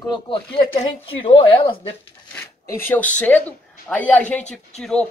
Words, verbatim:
colocou aqui é que a gente tirou elas, encheu cedo, aí a gente tirou